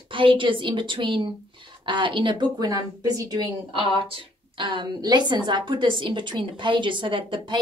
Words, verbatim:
pages in between uh, in a book when I'm busy doing art um, lessons. I put this in between the pages so that the page